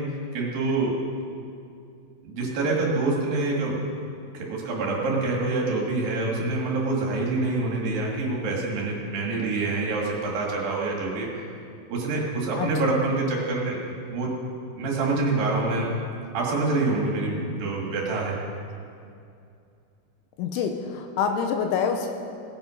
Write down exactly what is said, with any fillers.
किंतु जिस तरह का दोस्त ने एक उसका बड़प्पन कह लो या जो भी है, उसने मतलब वो ज़ाहिर ही नहीं होने दिया कि वो पैसे मैंने मैंने लिए हैं या उसे पता चला हो या जो भी। उसने उस अपने अच्छा। बड़प्पन के चक्कर में वो मैं समझ नहीं पा रहा हूँ मैं आप समझ रही होंगी मेरी जो व्यथा है। जी, आपने जो बताया उस